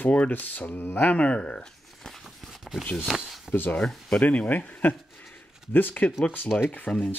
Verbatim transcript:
Ford Slammer, which is bizarre. But anyway, this kit looks like, from the